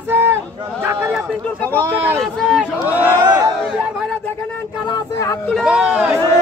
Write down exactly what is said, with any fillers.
জাকারিয়া পিন্টুর পক্ষে কারা আছে? ভাইরা দেখে নেন কারা আছে, হাত তুলে।